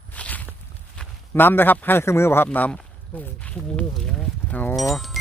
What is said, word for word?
น้ำได้ครับให้เครื่องมือป่ะครับน้ำคู่มือเหรอโอ้